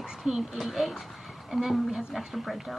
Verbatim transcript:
sixteen eighty-eight, and then we have some extra bread dough.